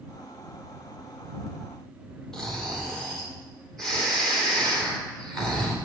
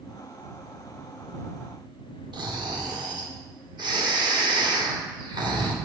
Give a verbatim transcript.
(no speech)